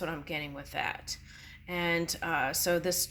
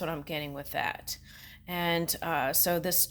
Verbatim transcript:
what I'm getting with that. And uh, so this